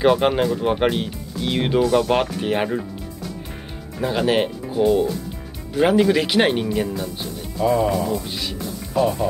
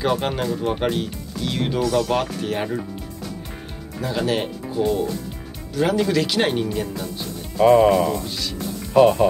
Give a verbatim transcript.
けわかんないこと分かり誘導がバーってやる、なんかねこうブランディングできない人間なんですよね、僕自身が。はあは